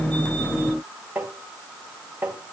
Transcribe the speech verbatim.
(no speech)